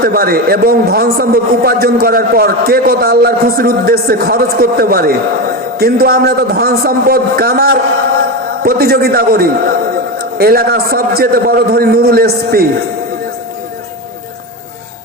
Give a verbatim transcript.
পারে এবং ধন সম্পদ উপার্জন করার পর কে কত আল্লাহর খুশির উদ্দেশ্যে খরচ করতে পারে। কিন্তু আমরা তো ধন সম্পদ কামার প্রতিযোগিতা করি। এলাকার সবচেয়ে বড় ধনী নুরুল এসপি